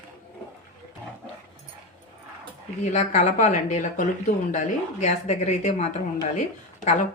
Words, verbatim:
ఇది ఇలా కలపాలండి, ఇలా కలుపుతూ ఉండాలి. గ్యాస్ దగ్గర అయితే మాత్రం ఉండాలి. కల